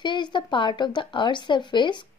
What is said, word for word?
is the part of the Earth's surface